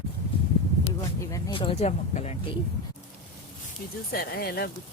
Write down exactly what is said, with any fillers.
ఇవన్నీ రోజా మొక్కలండి. ఇవి చూసారా ఎలా